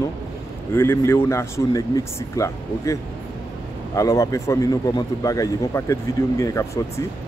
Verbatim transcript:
Relem Léonard nèg Mexique là, OK? Alors, on va informer nous comment tout bagaille. Il y a un paquet de vidéos qui sont sorti.